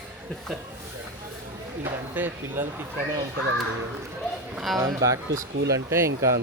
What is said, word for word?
ఇదంటే పిల్లలకి ఇట్లానే ఉంటుందండి. బ్యాక్ టు స్కూల్ అంటే ఇంకా